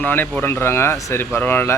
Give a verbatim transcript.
நானே போடுன்றாங்க. சரி பரவாயில்ல,